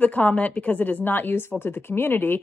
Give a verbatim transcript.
the comment because it is not useful to the community.